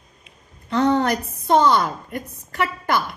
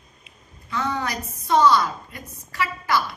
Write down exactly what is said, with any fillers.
Ah, it's sour. It's khatta.